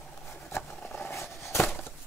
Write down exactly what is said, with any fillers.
(no speech)